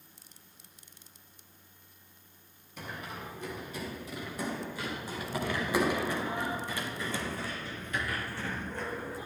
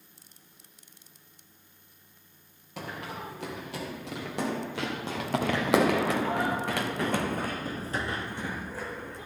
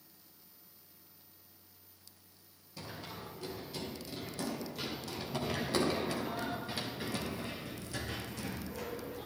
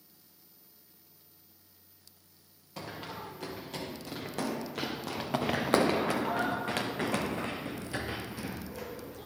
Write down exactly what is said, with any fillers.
(no speech)